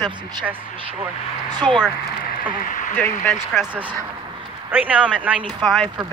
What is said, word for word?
biceps and chest are sore, sore from doing bench presses. Right now I'm at ninety-five per bench.